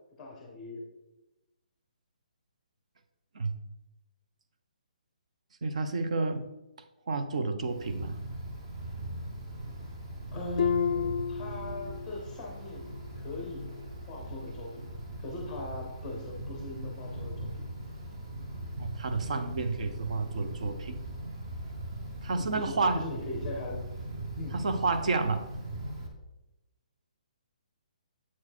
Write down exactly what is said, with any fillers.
大小也有。嗯，所以它是一个画作的作品嘛。嗯，它的上面可以画作的作品，可是它本身不是一个画作的作品。哦，它的上面可以是画作的作品。它是那个画，就是你可以在它，它是画架嘛。